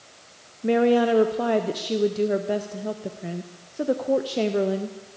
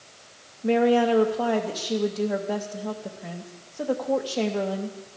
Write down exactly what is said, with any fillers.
Mariana replied that she would do her best to help the Prince. So the court chamberlain